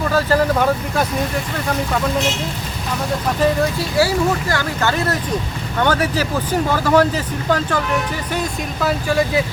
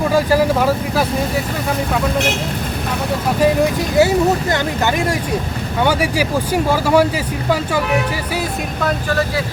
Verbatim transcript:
Portal channel Bharat বিকাশ news express, আমি পাবন ব্যানার্জি আমাদের সাথেই রয়েছি। এই মুহূর্তে আমি দাঁড়িয়ে রয়েছি আমাদের যে পশ্চিম বর্ধমান যে শিল্পাঞ্চল রয়েছে, সেই শিল্পাঞ্চলের যে